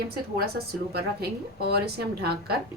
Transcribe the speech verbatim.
flame से थोड़ा सा स्लो पर रखेंगे और इसे हम ढक कर